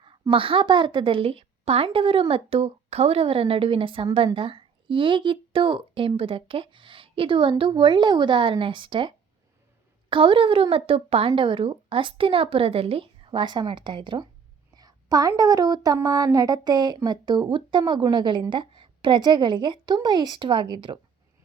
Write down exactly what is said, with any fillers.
ಮಹಾಭಾರತದಲ್ಲಿ ಪಾಂಡವರು ಮತ್ತು ಕೌರವರ ನಡುವಿನ ಸಂಬಂಧ ಹೇಗಿತ್ತು ಎಂಬುದಕ್ಕೆ ಇದು ಒಂದು ಒಳ್ಳೆಯ ಉದಾಹರಣೆ ಅಷ್ಟೆ. ಕೌರವರು ಮತ್ತು ಪಾಂಡವರು ಹಸ್ತಿನಾಪುರದಲ್ಲಿ ವಾಸ ಮಾಡ್ತಾಯಿದ್ರು. ಪಾಂಡವರು ತಮ್ಮ ನಡತೆ ಮತ್ತು ಉತ್ತಮ ಗುಣಗಳಿಂದ ಪ್ರಜೆಗಳಿಗೆ ತುಂಬ ಇಷ್ಟವಾಗಿದ್ದರು.